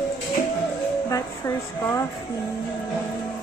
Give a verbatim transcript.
But first, coffee.